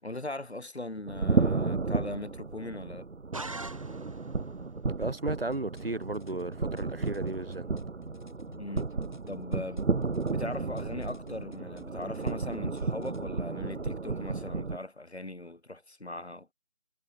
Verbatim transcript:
وانت تعرف اصلا آه، بتاع ده مترو بومن ولا لا؟ اه، سمعت عنه كتير برضو الفترة الأخيرة دي بالذات. مم. طب آه، بتعرف اغاني اكتر من بتعرفها مثلا من صحابك ولا من التيك توك مثلا بتعرف اغاني وتروح تسمعها؟